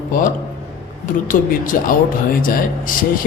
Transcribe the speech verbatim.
পর দ্রুত বীর্য আউট হয়ে যায়, সেই